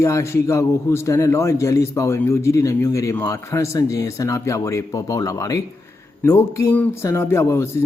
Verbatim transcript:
ရာရှိကာကိုဟူစတန်နဲ့လော့အန်ဂျယ်လိစ်ပါဝင်မြို့ကြီးတွေနဲ့မြို့ငယ်တွေမှာ Trump ဆန့်ကျင်ဆန္ဒပြပွဲတွေပေါ်ပေါက်လာပါတယ်။ No King ဆန္ဒပြပွဲကို